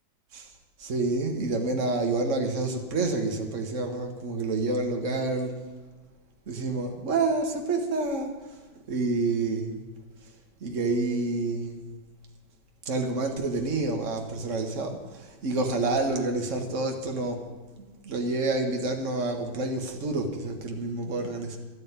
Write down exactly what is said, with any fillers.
Sí, y también a ayudarlo a que sea sorpresa, que se parecía más como que lo lleva al local. Decimos, ¡guau, sorpresa! Y, y que ahí sea algo más entretenido, más personalizado. Y que ojalá al organizar todo esto nos lo lleve a invitarnos a cumpleaños futuros, quizás que él mismo pueda organizar.